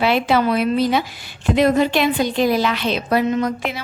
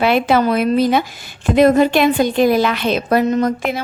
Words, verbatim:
आहे, त्यामुळे मी ना ते देवघर कॅन्सल केलेलं आहे. पण मग ते ना